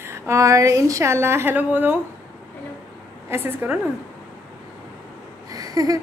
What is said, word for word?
और इंशाल्लाह हेलो बोलो, हेलो ऐसे करो ना